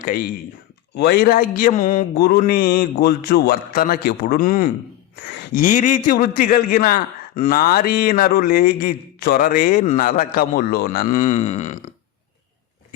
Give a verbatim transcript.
కై వైరాగ్యము గురుని గొల్చు వర్తనకెప్పుడున్ ఈ రీతి వృత్తి కలిగిన నారీ నరులేగి చొరరే నరకములోనన్.